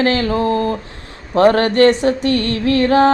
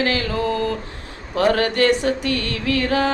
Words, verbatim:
પરદેશથી વીરા